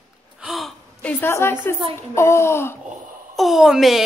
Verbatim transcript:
Is that so like this? Like oh, oh man.